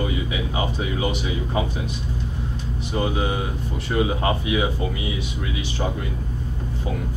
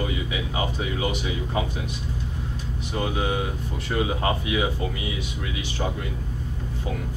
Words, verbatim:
You, and after you lost uh, your confidence. So the for sure the half year for me is really struggling from